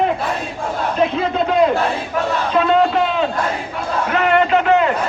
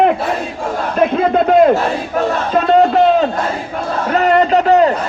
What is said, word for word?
দেখিয়ে দেবে জনগণ রায় দেবে।